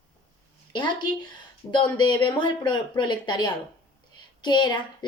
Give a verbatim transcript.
Es aquí donde vemos el pro proletariado, que era